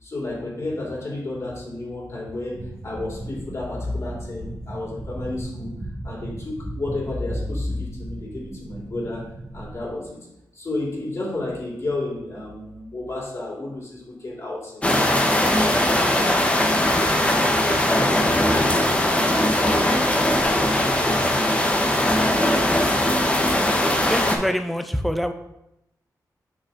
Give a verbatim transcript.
So like my parents has actually done that to me one time where I was paid for that particular thing. I was in primary school and they took whatever they are supposed to give to me, they gave it to my brother and that was it. So it, it just felt like a girl in um, Mobasa who loses weekend outing. Thank you very much for that